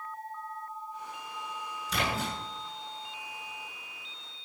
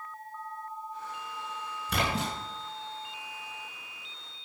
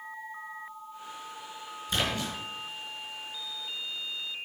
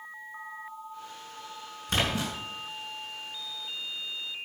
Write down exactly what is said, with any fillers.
(no speech)